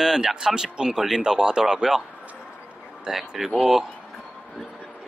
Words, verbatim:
약 삼십 분 걸린다고 하더라고요. 네, 그리고